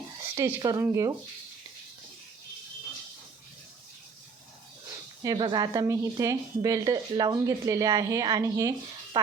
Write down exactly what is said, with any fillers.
Stitch करून घेऊ. हे बघा आता मी इथे बेल्ट लावून घेतलेले आहे आणि हे